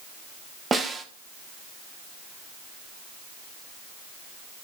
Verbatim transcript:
(no speech)